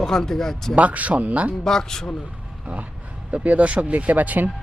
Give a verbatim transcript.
ওখান থেকে আছে। বাক্সন না? বাক্সন। তো প্রিয় দর্শক দেখতে পাচ্ছেন